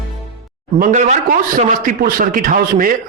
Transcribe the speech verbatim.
मंगलवार को Samastipur circuit house में